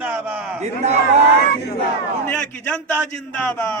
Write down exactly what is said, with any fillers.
जिंदाबाद, दुनिया की जनता जिंदाबाद।